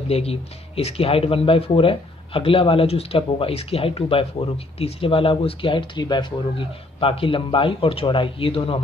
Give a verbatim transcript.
देगी। इसकी height one by four है, अगला वाला जो स्टेप होगा इसकी हाइट टू बाई फोर होगी, तीसरे वाला होगा इसकी हाइट थ्री बाई फोर होगी। बाकी लंबाई और चौड़ाई ये दोनों